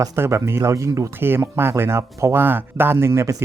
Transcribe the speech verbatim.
บัสเตอร์แบบนี้เรายิ่งดูเท่มากๆเลยนะครับเพราะว่าด้านหนึ่งเนี่ยเป็น